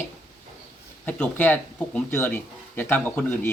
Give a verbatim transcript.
ให้จบแค่พวกผมเจอดิอย่าทำกับคนอื่นอีก